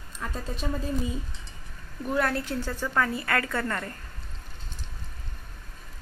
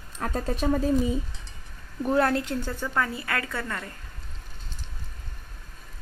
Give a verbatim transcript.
आता त्याच्यामध्ये मी गूळ आणि चिंचाचं पाणी ॲड करणार आहे.